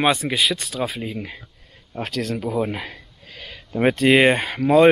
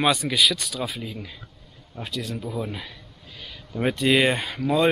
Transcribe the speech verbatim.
Geschütz drauf liegen auf diesem Boden, damit die Maul